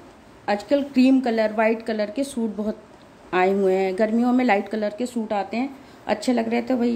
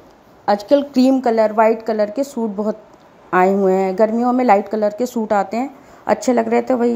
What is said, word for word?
आजकल cream colour, white colour के suit बहुत आए हुए हैं। गर्मियों में लाइट कलर के सूट आते हैं, अच्छे लग रहे थे वही